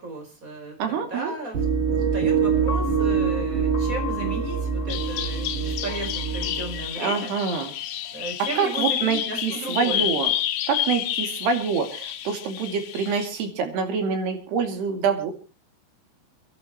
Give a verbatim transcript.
вопрос, ага. тогда встает вопрос, чем заменить вот это бесполезно проведенное время. Ага. А как вот найти свое? Как найти свое? То, что будет приносить одновременно и пользу, и удовольствие.